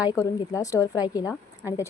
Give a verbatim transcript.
fry करून घेतला, स्टर फ्राय केला आणि त्याच्या